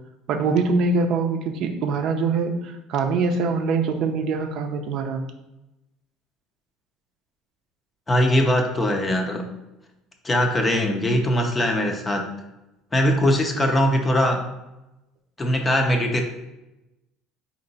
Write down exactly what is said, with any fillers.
But वो भी तुम नहीं कर पाओगे क्योंकि तुम्हारा जो है काम ही ऐसा है, ऑनलाइन सोशल मीडिया का काम है तुम्हारा। हाँ ये बात तो है यार। क्या करें, यही तो मसला है मेरे साथ। मैं भी कोशिश कर रहा हूँ कि थोड़ा, तुमने कहा मेडिटेशन